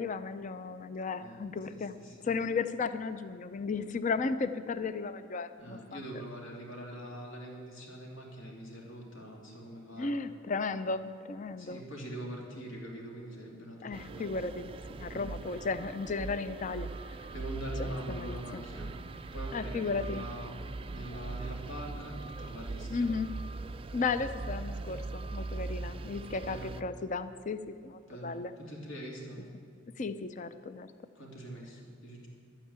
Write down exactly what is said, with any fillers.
arriva meglio meglio è, anche perché sono in università fino a giugno, quindi sicuramente più tardi arriva meglio è, Eh, io devo nonostante provare a riparare la- l'aria condizionata in macchina che mi si è rotta, no? Non so come fare. tremendo, Sì, poi tremendo. ci devo partire, capito? Quindi sarebbe una Eh, truffa. figurati, sì, a Roma poi, cioè in generale in Italia Devo andare c'è un questa anno con la maledizione. macchina. Poi ho Eh, figurati. nella, nella, nella barca, aspetta, come si chiama? Mhm. Bello, sì, sarà l'anno scorso, molto carina. Ischia, Capri e Procida, sì, sì, sì, molto Bello. belle. Tutte e tre hai visto? Sì, sì, certo, certo. Quanto ci hai messo? Dici giù.